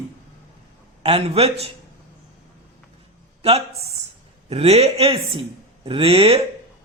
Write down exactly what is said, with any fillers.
and which cuts ray A C, ray